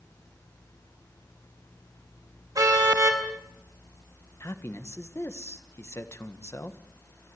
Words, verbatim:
"Happiness is this," he said to himself.